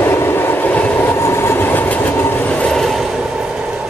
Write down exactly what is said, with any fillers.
(no speech)